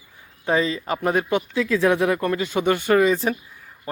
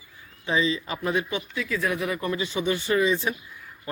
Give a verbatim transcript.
তাই আপনাদের প্রত্যেকে যারা যারা কমিটির সদস্য রয়েছেন